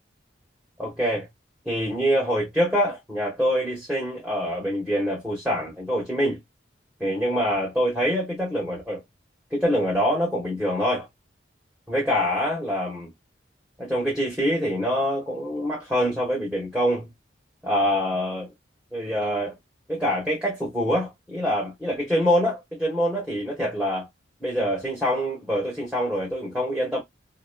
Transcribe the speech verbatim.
Ok, thì như hồi trước á, nhà tôi đi sinh ở bệnh viện à, Phụ sản thành phố Hồ Chí Minh. Thì nhưng mà tôi thấy cái chất lượng ở ở- cái chất lượng ở đó nó cũng bình thường thôi. Với cả là trong cái chi phí thì nó cũng mắc hơn so với bệnh viện công. À, rồi, à, với cả cái cách phục vụ á, ý là ý là cái chuyên môn á, cái chuyên môn á thì nó thiệt là bây giờ sinh xong vợ tôi sinh xong rồi tôi cũng không yên tâm